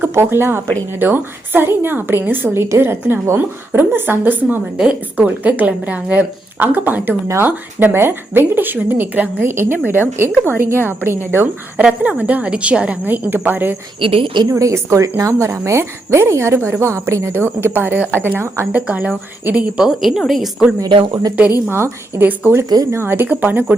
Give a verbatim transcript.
போகலாம் அப்படின்னதும் சரிண்ணா அப்படின்னு சொல்லிட்டு ரத்னாவும் ரொம்ப சந்தோஷமா வந்து ஸ்கூலுக்கு கிளம்புறாங்க. அங்க பார்த்தோம்னா நம்ம வெங்கடேஷ் வந்து நிக்கிறாங்க. என்ன மேடம் எங்க வாரீங்க அப்படின்னதும் ரத்னா வந்து அதிர்ச்சியாராங்க. இங்க பாரு, இது என்னோட ஸ்கூல், நான் வராம வேற யாரும் வருவா அப்படின்னதும் இங்க பாரு, அதெல்லாம் அந்த காலம், இது இப்போ என்னோட ஸ்கூல் மேடம், ஒன்னு தெரியுமா, இந்த ஸ்கூலுக்கு நான் அதிக பணம்